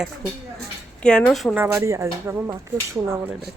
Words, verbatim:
দেখো কেন সোনাবাড়ি আসবে, আমার মাকেও সোনা বলে ডাকে।